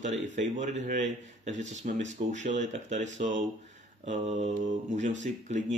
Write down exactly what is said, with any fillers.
tady i favorite hry, takže co jsme my zkoušeli, tak tady jsou. Uh, můžeme si klidně